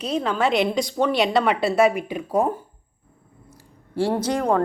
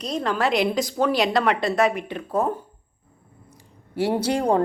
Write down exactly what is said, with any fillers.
நம்ம ரெண்டு ஸ்பூன் எண்ணெய் மட்டும்தான் விட்டுருக்கோம். இஞ்சி ஒன்று